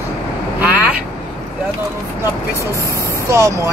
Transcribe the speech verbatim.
Ah, ya no, no es una peso somos.